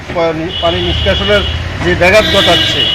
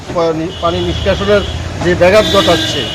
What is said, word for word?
পানি নিষ্কাশনের যে ব্যাঘাত ঘটাচ্ছে